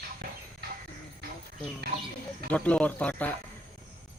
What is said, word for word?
జొట్ల వరతోట